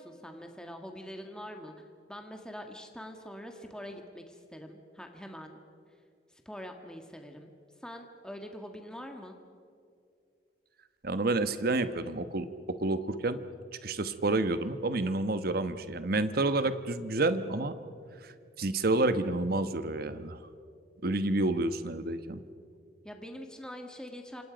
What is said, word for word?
Sen mesela hobilerin var mı? Ben mesela işten sonra spora gitmek isterim. Hemen. Spor yapmayı severim. Sen öyle bir hobin var mı? Ya onu ben eskiden yapıyordum okul okul okurken. Çıkışta spora gidiyordum ama inanılmaz yoran bir şey. Yani mental olarak düz, güzel ama fiziksel olarak inanılmaz yoruyor yani. Ölü gibi oluyorsun evdeyken. Ya benim için aynı şey geçer.